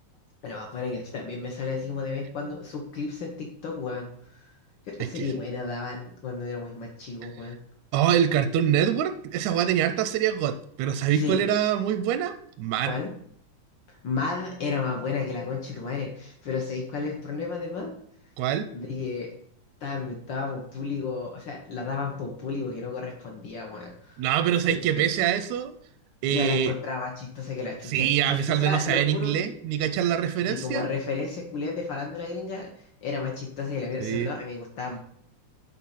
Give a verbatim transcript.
Pero bueno, yo también me sale así como de vez en cuando sus clips en TikTok, weón. ¿Qué Es serie que. buena daban cuando éramos más chicos, weón? Oh, el Cartoon Network. Esa weá tenía hartas series God. Pero ¿sabéis cuál Sí, era muy buena? Mad. ¿cuál? Mad era más buena que la concha de tu madre. Pero ¿sabéis cuál es el problema de Mad? ¿Cuál? De que estaba, estaba por público, o sea, la daban por público que no correspondía, weón. No, pero ¿sabéis que pese a eso? Yo la Eh, encontraba chistosa que la chucha. sí, a pesar de no Quizás saber lo puro, inglés ni cachar la y como referencia. referencia culiada de farándula gringa, era más chistosa que la vida. Sí. No, me gustaba.